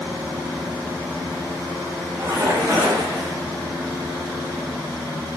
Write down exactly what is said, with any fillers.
(no speech)